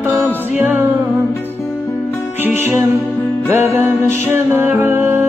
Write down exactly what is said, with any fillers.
طال زياد بشي شم ذا مشمع